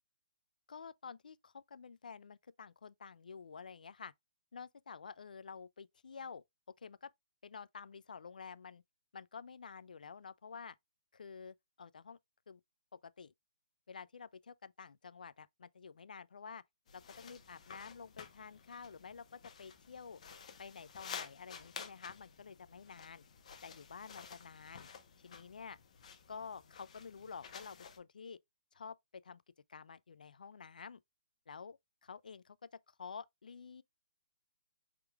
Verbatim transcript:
ก็ตอนที่คบกันเป็นแฟนมันคือต่างคนต่างอยู่อะไรอย่างเงี้ยค่ะนอกจากว่าเออเราไปเที่ยวโอเคมันก็ไปนอนตาม resort โรงแรมมันมันก็ไม่นานอยู่แล้วเนาะเพราะว่าคือออกจากห้องคือปกติเวลาที่เราไปเที่ยวกันต่างจังหวัดอะมันจะอยู่ไม่นานเพราะว่าเราก็ต้องรีบอาบน้ำลงไปทานข้าวหรือไม่เราก็จะไปเที่ยวไปไหนต่อไหนอะไรอย่างงี้ใช่ไหมคะมันก็เลยจะไม่นานแต่อยู่บ้านมันจะนานทีนี้เนี่ยก็เขาก็ไม่รู้หรอกว่าเราเป็นคนที่ ชอบไปทำกิจกรรมอะอยู่ในห้องน้ำแล้วเขาเองเขาก็จะเคาะเรียก